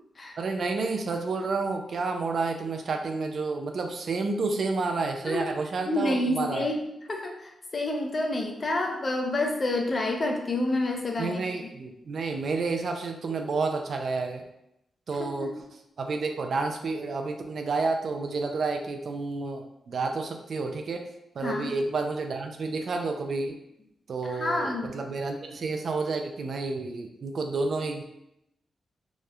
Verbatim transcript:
अरे नहीं नहीं, सच बोल रहा हूँ, क्या मोड़ा है तुमने स्टार्टिंग में, जो मतलब सेम टू सेम आ रहा है, श्रेया घोषाल था और नहीं तुम्हारा। से सेम तो नहीं था, ब- बस ट्राई करती हूँ मैं वैसे नहीं गाने की। नहीं नहीं, मेरे हिसाब से तुमने बहुत अच्छा गाया है। तो अभी देखो डांस भी अभी तुमने गाया, तो मुझे लग रहा है कि तुम गा तो सकती हो, ठीक है। पर अभी हाँ एक बार मुझे डांस भी दिखा दो कभी, तो हाँ मतलब मेरे अंदर से ऐसा हो जाएगा कि नहीं, इनको दोनों ही